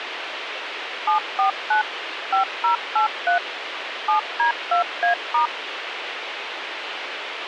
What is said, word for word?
(no speech)